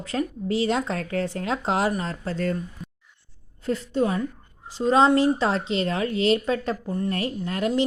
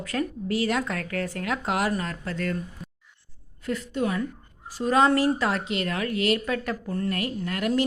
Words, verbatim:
Option B தான் correct. சரிங்களா, car நாற்பது. ஃபிஃப்த் ஒன், சுறா மீன் தாக்கியதால் ஏற்பட்ட புண்ணை நரம்பின்